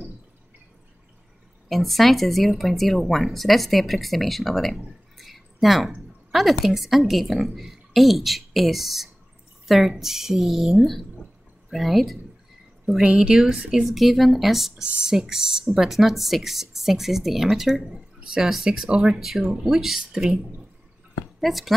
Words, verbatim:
and size is zero point zero one. So that's the approximation over there. Now, other things are given. H is thirteen, right? Radius is given as six, but not six. six is diameter. So six over two, which is three. Let's plug.